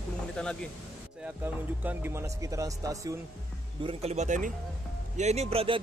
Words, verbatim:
sepuluh menitan lagi. Saya akan menunjukkan gimana sekitaran stasiun Duren Kalibata ini. Ya, ini berada